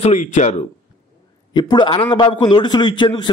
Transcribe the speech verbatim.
నోటీసులు ఇచ్చారు. ఇప్పుడు ఆనందబాబుకు నోటీసులు ఇచ్చేందుకు